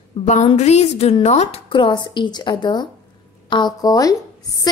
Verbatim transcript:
boundaries do not cross each other are called